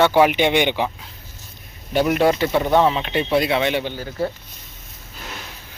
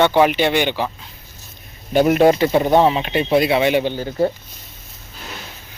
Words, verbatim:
குவாலிட்டியாகவே இருக்கும். Double door tipper தான் நம்மக்கிட்ட இப்போதைக்கு அவைலபிள் இருக்குது.